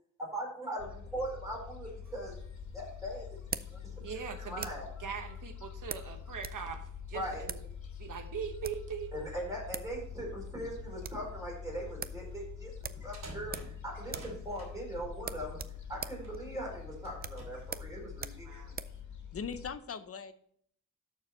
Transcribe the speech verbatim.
If I knew how to report them, I would, because that's bad. Yeah, to be guiding people to a prayer call. Just right. To be like, beep, beep, beep. And, and, that, and they seriously was talking like that. They was they, they, this girl. I listened for a minute on one of them. I couldn't believe how they was talking on that. For real, it was ridiculous. Denise, I'm so glad